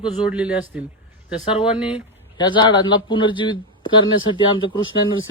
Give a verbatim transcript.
जोडलेले असतील त्या सर्वांनी ह्या झाडांना पुनर्जीवित करण्यासाठी आमच्या कृष्णा नर्सरी